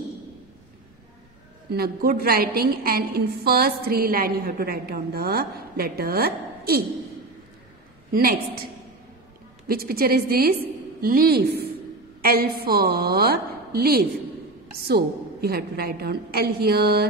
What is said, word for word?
In a good writing, and in first three line you have to write down the letter E. Next, which picture is this? Leaf. L for leaf. So you have to write down L here.